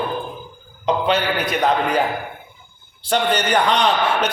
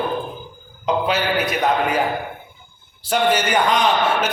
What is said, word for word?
और पैर के नीचे दाब लिया, सब दे दिया। हाँ